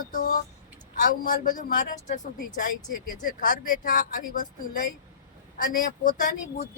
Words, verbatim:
તો આવું માલ બધું મહારાષ્ટ્ર સુધી જાય છે કે જે ઘર બેઠા આવી વસ્તુ લઈ અને પોતાની બુદ્ધિ